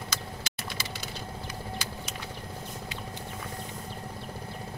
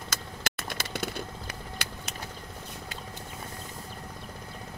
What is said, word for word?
(no speech)